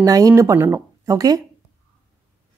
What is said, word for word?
Nine பண்ணணும். Okay,